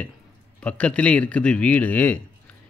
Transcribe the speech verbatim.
பக்கத்திலே இருக்குது வீடு,